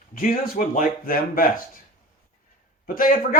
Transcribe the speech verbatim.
Jesus would like them best. But they had forgotten